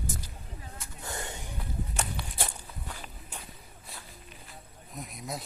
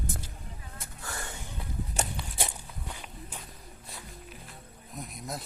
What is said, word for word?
Muy mal.